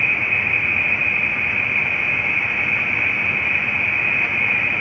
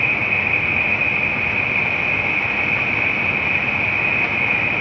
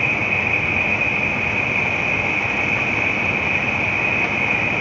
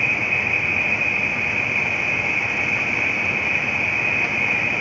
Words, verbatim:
(no speech)